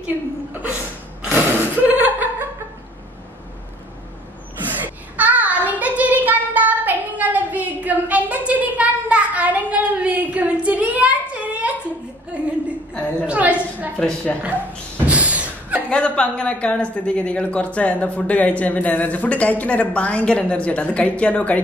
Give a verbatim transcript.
നിന്റെ ചിരി കണ്ട പെണ്ണുങ്ങളെ വീക്കും, എന്റെ ചിരി കണ്ട ആണുങ്ങളെ വീക്കും. ചിരിയാ ചിരിയാ അങ്ങനപ്പോ അങ്ങനെയൊക്കെയാണ് സ്ഥിതിഗതികൾ. കുറച്ച് എന്താ ഫുഡ് കഴിച്ചാൽ പിന്നെ എനർജി, ഫുഡ് കഴിക്കുന്ന ഭയങ്കര എനർജി ആയിട്ട്. അത് കഴിക്കാനോ കഴി